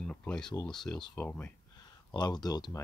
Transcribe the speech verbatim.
replace all the seals for me. I'll have a do it, mate.